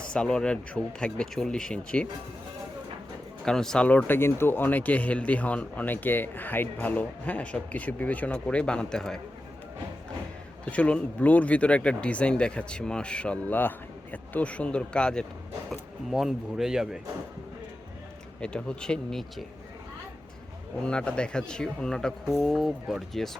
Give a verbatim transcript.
সালোয়ারের ঝোল থাকবে চল্লিশ ইঞ্চি, কারণ সালোয়ারটা কিন্তু অনেকে হেলদি হন, অনেকে হাইট ভালো, হ্যাঁ সব কিছু বিবেচনা করেই বানাতে হয়। তো চলুন ব্লুর ভিতরে একটা ডিজাইন দেখাচ্ছি। মাশাআল্লাহ, এত সুন্দর কাজ, মন ভরে যাবে। এটা হচ্ছে নিচে, ওড়নাটা দেখাচ্ছি। ওড়নাটা খুব গর্জিয়াস